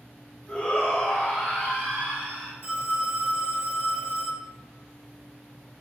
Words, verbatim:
(no speech)